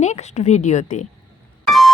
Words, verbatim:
Next ভিডিওতে।